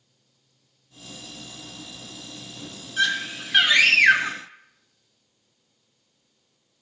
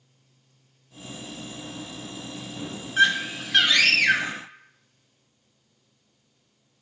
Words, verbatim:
(no speech)